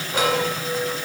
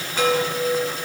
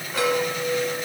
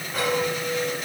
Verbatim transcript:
(no speech)